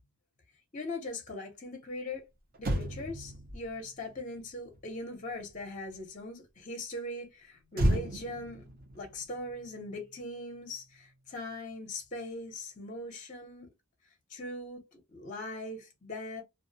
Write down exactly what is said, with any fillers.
You're not just collecting the creator the creatures, you're stepping into a universe that has its own history, religion, like stories and big themes, time, space, motion, truth, life, death.